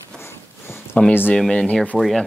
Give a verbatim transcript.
Let me zoom in here for you.